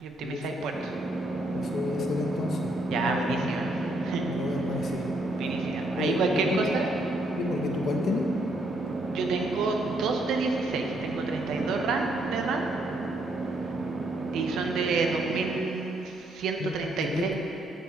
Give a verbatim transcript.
Y optimizar puertos. Eso voy a hacer entonces. Ya, buenísima. Buenísima. Ahí cualquier cosa. ¿Y por qué tú cuál tienes? Yo tengo dos de dieciséis. Tengo treinta y dos RAM de RAM. Y son de dos mil ciento treinta y tres.